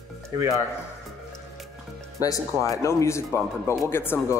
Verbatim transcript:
Here we are. Nice and quiet, no music bumping, but we'll get some going.